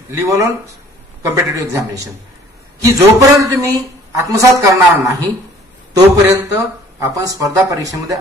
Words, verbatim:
leave alone competitive examination की जोपर्यंत तुम्ही आत्मसात करणार नाही तोपर्यंत आपण स्पर्धा परीक्षेमध्ये